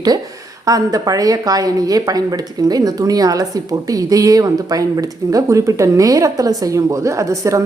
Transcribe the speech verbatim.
அந்த பழைய காயணியே பயன்படுத்திக்கோங்க. இந்த துணியை அலசி போட்டு இதையே வந்து பயன்படுத்திக்கோங்க. குறிப்பிட்ட நேரத்தில் செய்யும்போது அது சிறந்த